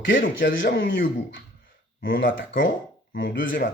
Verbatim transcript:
Ok, donc il y a déjà mon milieu gauche. Mon attaquant, mon deuxième attaquant.